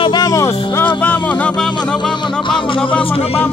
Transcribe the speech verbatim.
Nos vamos, nos vamos, nos vamos, nos vamos, nos vamos, nos vamos, nos vamos.